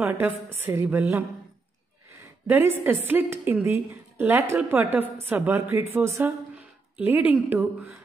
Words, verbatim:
part of cerebellum. There is a slit in the lateral part of subarcuate fossa leading to